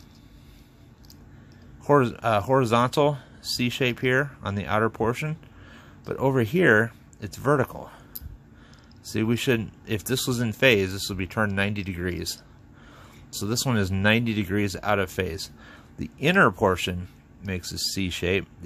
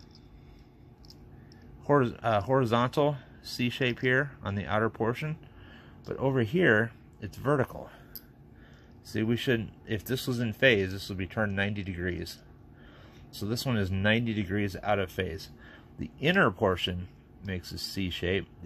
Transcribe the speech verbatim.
Hor uh, horizontal C shape here on the outer portion, but over here it's vertical. See, we should, if this was in phase, this would be turned ninety degrees. So this one is ninety degrees out of phase. The inner portion makes a C shape.